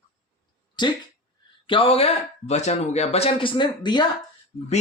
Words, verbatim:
ठीक, क्या हो गया? वचन हो गया। वचन किसने दिया?